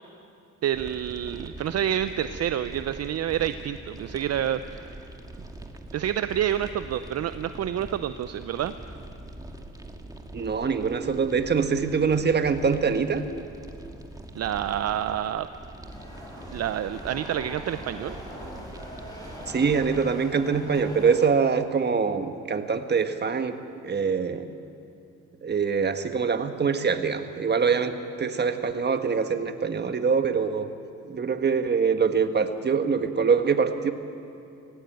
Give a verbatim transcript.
El... Pero no sabía que había un tercero, y el brasileño era distinto. Pensé que era... Pensé que te referías a uno de estos dos, pero no, no es como ninguno de estos dos entonces, ¿verdad? No, ninguno de esos dos. De hecho, no sé si tú conocías a la cantante Anita. La... la... Anita, la que canta en español. Sí, Anita también canta en español, pero esa es como cantante de funk, eh, eh, así como la más comercial, digamos. Igual obviamente sabe español, tiene que hacer en español y todo, pero yo creo que lo que partió, lo que con lo que partió